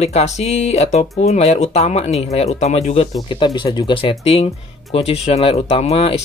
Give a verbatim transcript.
aplikasi ataupun layar utama nih, layar utama juga tuh kita bisa juga setting kunci susunan layar utama.